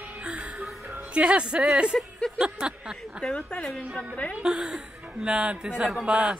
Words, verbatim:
¿Qué haces? ¿Te gusta lo que encontré? Nah, te zarpás.